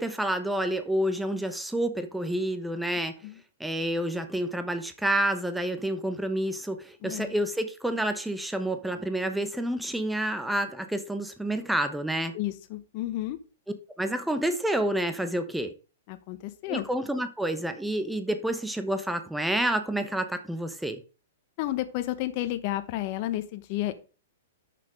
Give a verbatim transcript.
ter falado: "Olha, hoje é um dia super corrido, né, eh, eu já tenho trabalho de casa, daí eu tenho um compromisso". Eu sei eu sei que quando ela te chamou pela primeira vez, você não tinha a a questão do supermercado, né. Isso. Uhum. Então, mas aconteceu, né, fazer o quê? Me Aconteceu. conta uma coisa, e e depois você chegou a falar com ela? Como é que ela tá com você? Não, depois eu tentei ligar pra ela nesse dia